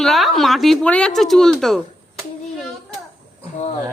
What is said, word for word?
মাটি পড়ে যাচ্ছে চুল তো